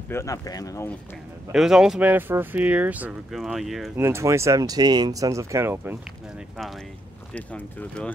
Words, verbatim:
built, not abandoned, almost abandoned. It was almost abandoned for a few years. For a good amount of years. And then twenty seventeen, Sons of Ken opened. And then they finally did something to the building.